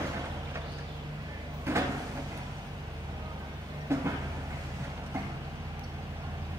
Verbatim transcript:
(no speech)